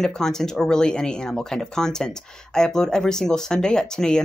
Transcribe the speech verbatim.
of content or really any animal kind of content. I upload every single Sunday at ten A M